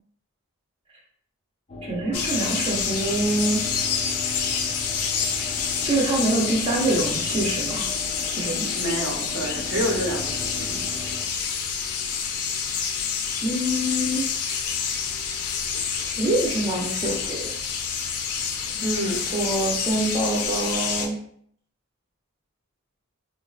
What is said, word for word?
只能是拿水壶，就是它没有第三个容器是吧？是没有，对，只有这两个。嗯，一直拿水壶。嗯，我先倒到。